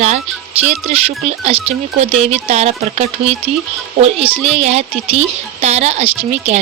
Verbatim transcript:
चैत्र शुक्ल अष्टमी को देवी तारा प्रकट हुई थी और इसलिए यह तिथि तारा अष्टमी कहलाती है।